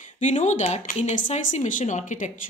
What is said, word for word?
We know that in S I C mission architecture,